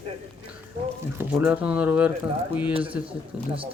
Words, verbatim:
Популярна норвежка поїздити туди.